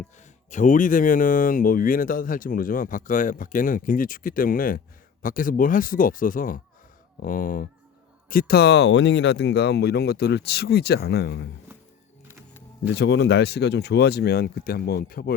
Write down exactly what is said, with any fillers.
겨울이 되면은 뭐 위에는 따뜻할지 모르지만 바깥, 밖에는 굉장히 춥기 때문에 밖에서 뭘 할 수가 없어서 어, 기타 어닝이라든가 뭐 이런 것들을 치고 있지 않아요. 이제 저거는 날씨가 좀 좋아지면 그때 한번 펴볼